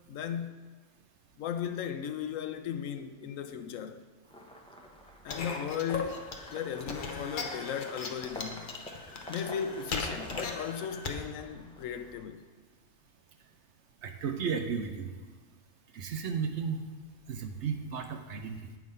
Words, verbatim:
then what will the individuality mean in the future? And the world where everyone follows tailored algorithm may feel efficient but also strange and predictable. I totally agree with you. Decision making is a big part of identity.